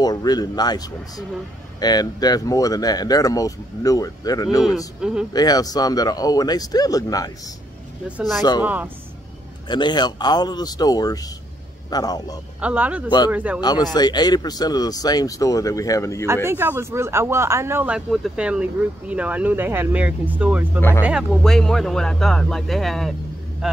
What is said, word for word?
four really nice ones. Mm-hmm. And there's more than that. And they're the most newer. They're the mm, newest. Mm-hmm. They have some that are old and they still look nice. It's a nice so, moss. And they have all of the stores, not all of them. A lot of the but stores that we I'm have. I'm going to say eighty percent of the same store that we have in the U S. I think I was really, well, I know like with the family group, you know, I knew they had American stores, but like uh-huh. they have way more than what I thought. Like they had